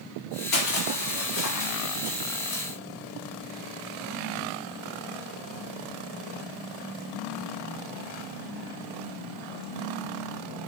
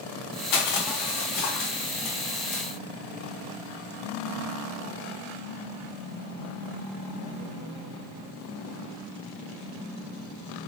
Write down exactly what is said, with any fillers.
(no speech)